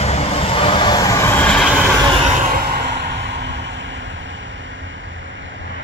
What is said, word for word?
(no speech)